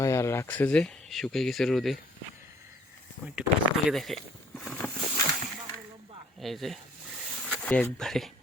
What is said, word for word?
আর রাখছে যে শুকিয়ে গেছে রোদে, একটু কাছ থেকে দেখে এই যে একবারে